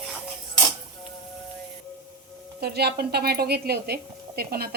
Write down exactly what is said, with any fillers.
तर जे आपण टोमॅटो घेतले होते ते पण आता